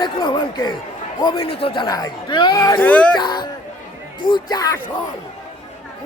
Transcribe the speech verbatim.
রহমানকে অভিনীত জানাই দুইটা দুইটা আসন